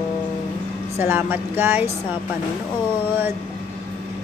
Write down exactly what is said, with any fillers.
Salamat guys sa panonood.